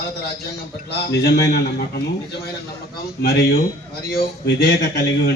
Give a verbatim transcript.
భారత రాజ్యాంగం పట్ల నిజమైన నమ్మకము నిజమైన నమ్మకం మరియు మరియు విధేయత కలిగి